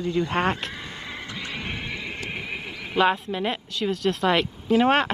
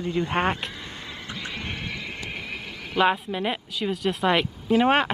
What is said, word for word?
to do hack. Last minute, she was just like, you know what?